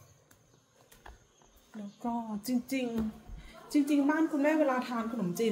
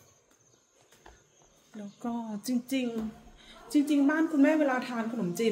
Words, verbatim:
แล้วก็จริงๆจริงๆบ้านคุณแม่เวลาทานขนมจีน